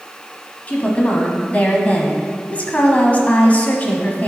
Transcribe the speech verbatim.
Keep looking on, there and then, Miss Carlyle's eyes searching her face.